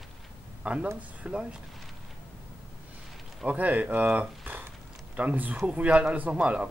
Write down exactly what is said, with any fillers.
anders vielleicht? Okay, äh, dann suchen wir halt alles nochmal ab.